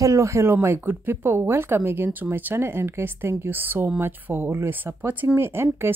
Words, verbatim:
Hello hello my good people, welcome again to my channel. And guys, thank you so much for always supporting me. And guys,